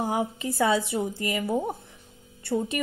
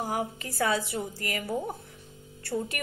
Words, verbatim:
आपकी सास जो होती हैं वो छोटी